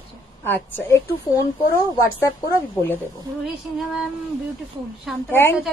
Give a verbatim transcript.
আচ্ছা, একটু ফোন করো, হোয়াটসঅ্যাপ করো, আমি বলে দেবো। রুহি সিনহা ম্যাম বিউটিফুল, শান্ত।